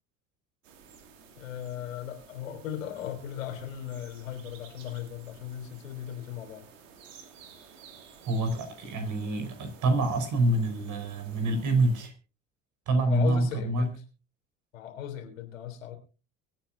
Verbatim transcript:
آه لا، هو كل ده اه كل ده عشان الهايبر ده، عشان ده هايبر ده، عشان دي ستة ودي تلاتين مع بعض. هو يعني طلع اصلا من ال من الايمج، طلع هو عاوز منها لسه ووتر امبيد، مارك. هو عاوز امبيد، عاوز عاوز